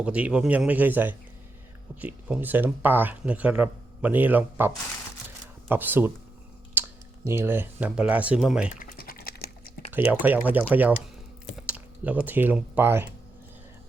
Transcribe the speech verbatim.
ปกติผมยังไม่เคยใส่ปกติผมใส่น้ำปลานะครับวันนี้ลองปรับปรับสูตรนี่เลยน้ำปลาซื้อมาใหม่เขย่าเขย่าเขย่าเขย่าแล้วก็เทลงไป